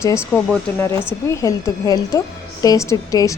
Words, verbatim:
చేసుకోబోతున్న recipe health health taste taste